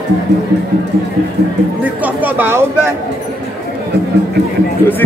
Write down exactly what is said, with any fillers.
Ni koko ba o be.